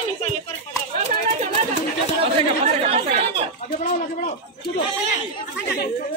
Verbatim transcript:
आगे बढ़ाओ आगे बढ़ाओ